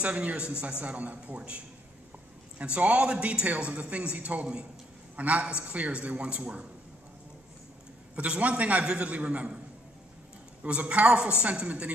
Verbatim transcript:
Seven years since I sat on that porch. And so all the details of the things he told me are not as clear as they once were. But there's one thing I vividly remember. It was a powerful sentiment that he